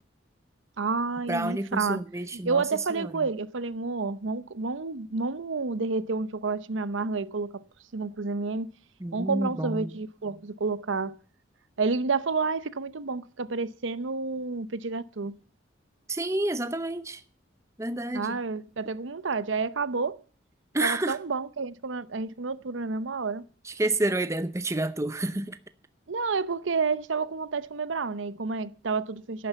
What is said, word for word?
Ai, nem Brownie com fala. sorvete, Eu nossa até falei com senhora. ele, eu falei, amor, vamos, vamos, vamos derreter um chocolate meio amargo aí, colocar por cima com os M e M. Vamos comprar Hum, um sorvete bom. de flocos e colocar. Aí ele ainda falou, ai, fica muito bom, que fica parecendo um petit gâteau. Sim, exatamente. Ah, Verdade. eu fiquei até com vontade. Aí acabou. Tava tão bom que a gente comeu, a gente comeu tudo na mesma hora. Esqueceram a ideia do petit gâteau. Não, é porque a gente tava com vontade de comer brownie. E como é, que tava tudo fechado.